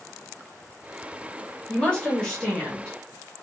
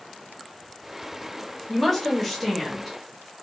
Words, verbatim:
You must understand.